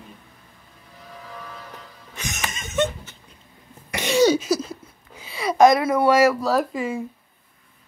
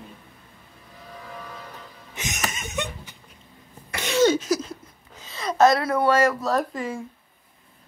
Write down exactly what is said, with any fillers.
I don't know why I'm laughing.